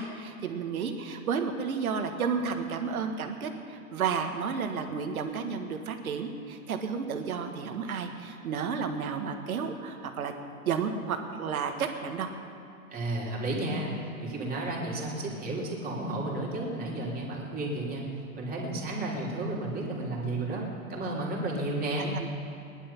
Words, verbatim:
Thì mình nghĩ với một cái lý do là chân thành cảm ơn, cảm kích và nói lên là nguyện vọng cá nhân được phát triển theo cái hướng tự do, thì không ai nỡ lòng nào mà kéo hoặc là giận hoặc là trách bạn đâu. À, hợp lý nha. Vì khi mình nói ra vậy xong sếp hiểu và sếp còn ủng hộ mình nữa chứ. Nãy giờ nghe bạn khuyên vậy nha, mình thấy mình sáng ra nhiều thứ và mình biết là mình làm gì rồi đó. Cảm ơn bạn rất là nhiều nè.